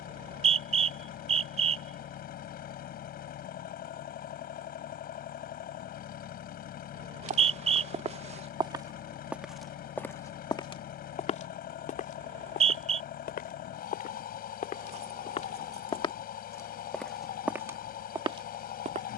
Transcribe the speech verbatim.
(no speech)